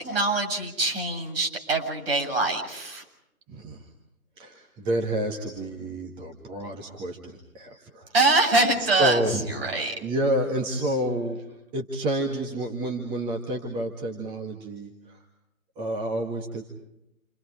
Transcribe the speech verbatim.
Technology changed everyday life? That has to be the broadest question ever. It does. So, You're right. yeah, and so it changes when when, when I think about technology. Uh, I always think